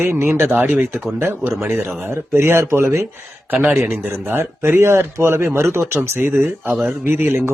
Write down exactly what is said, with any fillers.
நீண்ட தாடி வைத்துக் கொண்ட ஒரு மனிதர். அவர் பெரியார் போலவே கண்ணாடி அணிந்திருந்தார். பெரியார் போலவே மறுதோற்றம் செய்து அவர் வீதியில் எங்கும்